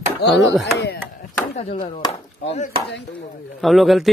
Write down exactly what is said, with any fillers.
हम लोग हम लोग गलती